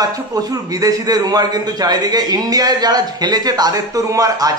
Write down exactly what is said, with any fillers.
আচ্ছা, প্রচুর বিদেশিদের রুমার কিন্তু চারিদিকে। ইন্ডিয়ায় যারা খেলেছে তাদের তো রুমার আছে।